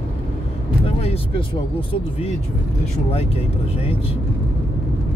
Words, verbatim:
Então é isso, pessoal. Gostou do vídeo? Deixa um like aí pra gente.